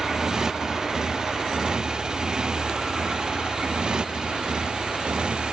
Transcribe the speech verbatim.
(no speech)